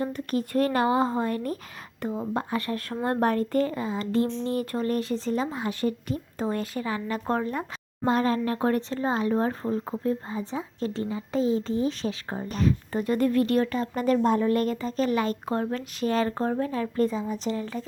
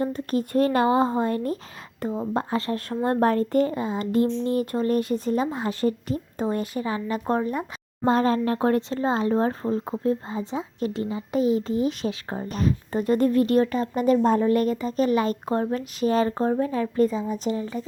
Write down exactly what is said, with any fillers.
পর্যন্ত কিছুই নেওয়া হয়নি। তো আসার সময় বাড়িতে ডিম নিয়ে চলে এসেছিলাম, হাঁসের ডিম। তো এসে রান্না করলাম। মা রান্না করেছিল আলু আর ফুলকপি ভাজা। যে ডিনারটা এই দিয়েই শেষ করলাম। তো যদি ভিডিওটা আপনাদের ভালো লেগে থাকে লাইক করবেন, শেয়ার করবেন আর প্লিজ আমার চ্যানেলটাকে